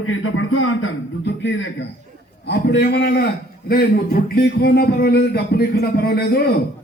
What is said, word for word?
ఇట్లా పడుకో అంటాను దుడ్లు లేక. అప్పుడు ఏమన్నా అదే నువ్వు దుడ్లు ఎక్కువన్నా పర్వాలేదు, డబ్బులు ఎక్కువన్నా పర్వాలేదు,